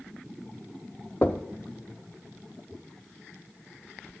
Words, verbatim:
(no speech)